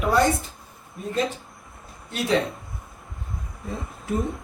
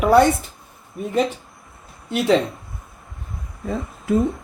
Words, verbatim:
neutralized, we get ethane. Yeah, two